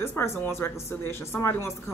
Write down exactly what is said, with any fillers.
This person wants reconciliation. Somebody wants to come